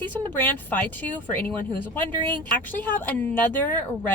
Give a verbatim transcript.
These from the brand Phi two, for anyone who is wondering. I actually have another red